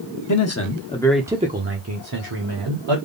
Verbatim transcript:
Tennyson, a very typical nineteenth century man,